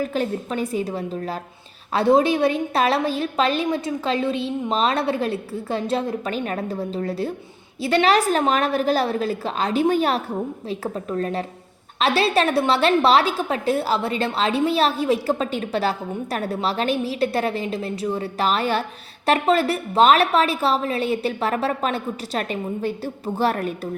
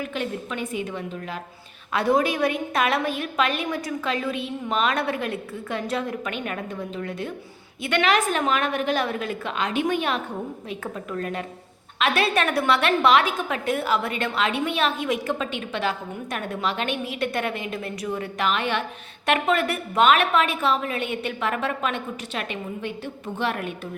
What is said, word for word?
பொருட்களை விற்பனை செய்து வந்துள்ளார். அதோடு இவரின் தலைமையில் பள்ளி மற்றும் கல்லூரியின் மாணவர்களுக்கு கஞ்சா விற்பனை நடந்து வந்துள்ளது. இதனால் சில மாணவர்கள் அவர்களுக்கு அடிமையாகவும் வைக்கப்பட்டுள்ளனர். அதில் தனது மகன் பாதிக்கப்பட்டு அவரிடம் அடிமையாகி வைக்கப்பட்டிருப்பதாகவும் தனது மகனை மீட்டு தர வேண்டும் என்று ஒரு தாயார் தற்பொழுது வாழப்பாடி காவல் நிலையத்தில் பரபரப்பான குற்றச்சாட்டை முன்வைத்து புகார் அளித்துள்ளார்.